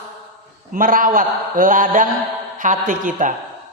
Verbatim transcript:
merawat ladang hati kita.